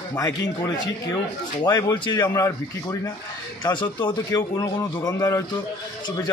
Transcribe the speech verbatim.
Miking করেছি, কেউ সবাই বলছে যে আমরা আর বিক্রি করি না। তা সত্ত্বেও হয়তো কেউ কোনো কোনো দোকানদার হয়তো চুপে